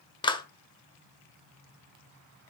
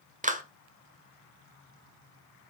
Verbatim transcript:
(no speech)